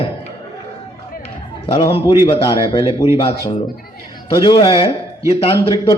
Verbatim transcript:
चलो हम पूरी बता रहे हैं, पहले पूरी बात सुन लो। तो जो है ये तांत्रिक तो